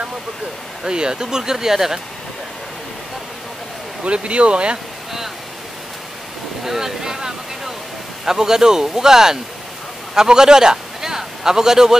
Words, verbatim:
Nama burger. Oh iya, itu burger dia ada kan? Ada. Boleh video bang ya? Avocado. Avocado, bukan? Avocado ada? Ada. Avocado boleh.